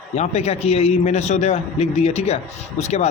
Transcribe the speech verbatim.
यहाँ पे क्या किया, ई मैंने सौदे लिख दिया, ठीक है। उसके बाद